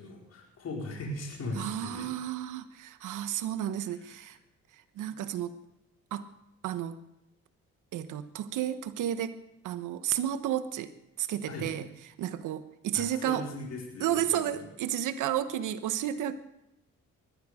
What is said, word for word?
後悔してますね。あーあー、そうなんですね。なんかその、あ、あの、えっと、時計、時計で、あの、スマートウォッチつけてはい。て、なんかこう、1あ、時間、それ好きですそうです、そうです。ね。いちじかんおきに教えて